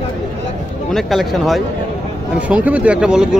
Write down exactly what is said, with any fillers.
অনেক কালেকশন হয়। আমি সংক্ষেপে দু একটা বলদ